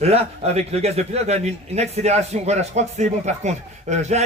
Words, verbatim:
Là, avec le gaz de pilote, une, une accélération. Voilà, je crois que c'est bon par contre. Euh,